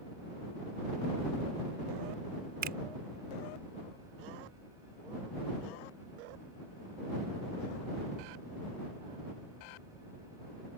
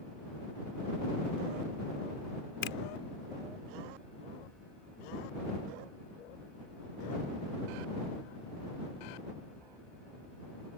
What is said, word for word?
(no speech)